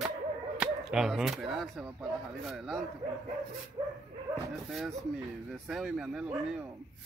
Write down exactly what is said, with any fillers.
para Ajá. superarse, va, para salir adelante. Este es mi deseo y mi anhelo mío.